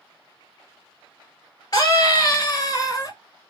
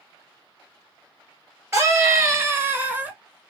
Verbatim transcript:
(no speech)